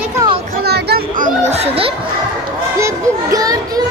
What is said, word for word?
halkalardan anlaşılır ve bu gördüğüm